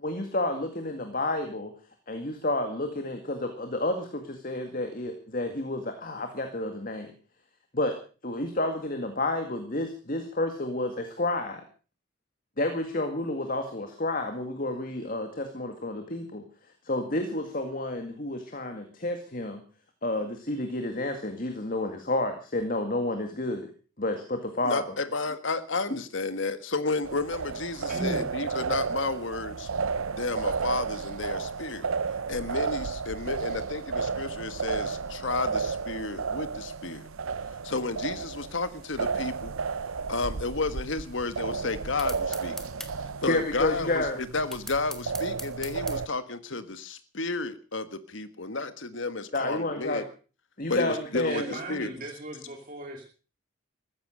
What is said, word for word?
when you start looking in the Bible and you start looking at, because the, the other scripture says that it, that he was, a, ah, I forgot the other name. But when you start looking in the Bible, this, this person was a scribe. That rich young ruler was also a scribe when we go and read uh, testimony from other people. So this was someone who was trying to test him uh, to see to get his answer. And Jesus, knowing his heart, said, no, no one is good but, but the Father. Now, hey, Brian, I, I understand that. So when, remember, Jesus said, these are not my words, they are my Father's and they are spirit. And many, and, and I think in the scripture it says, try the spirit with the spirit. So when Jesus was talking to the people, um, it wasn't his words that would say God was speaking. So if, God was, if that was God was speaking, then he was talking to the spirit of the people, not to them as nah, carnal men. But he was dealing with the spirit. This was before his